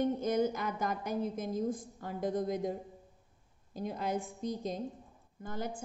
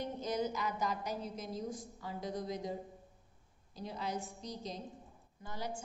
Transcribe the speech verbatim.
ill at that time you can use under the weather in your I E L T S speaking. Now let's